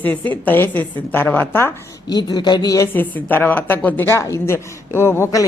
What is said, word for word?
వేసేసి ఇంత వేసేసిన తర్వాత వీటికైనా వేసేసిన తర్వాత కొద్దిగా ఇందు ముక్కలు